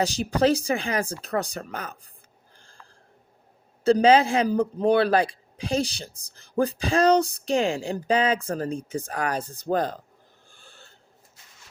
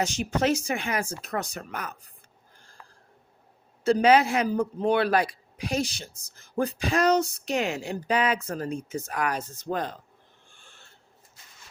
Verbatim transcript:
as she placed her hands across her mouth. The mad hand looked more like Patience, with pale skin and bags underneath his eyes as well.